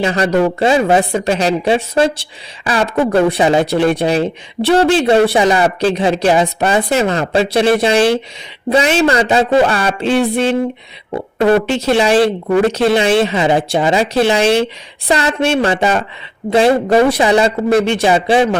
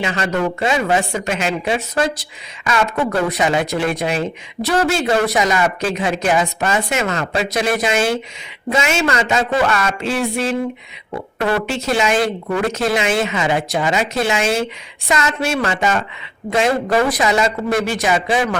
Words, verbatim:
नहा धोकर वस्त्र पहनकर स्वच्छ आपको गौशाला चले जाएं। जो भी गौशाला आपके घर के आसपास है वहां पर चले जाएं। गाय माता को आप इस दिन रोटी खिलाएं, गुड़ खिलाएं, हरा चारा खिलाएं। साथ में माता गौशाला में भी जाकर